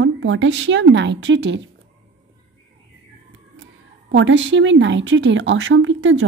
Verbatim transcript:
potassium নাইট্রেটের পটাশিয়ামের নাইট্রেটের অসম্পৃক্ত